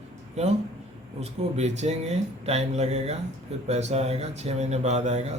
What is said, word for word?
क्यों? उसको बेचेंगे, टाइम लगेगा, फिर पैसा आएगा, छः महीने बाद आएगा,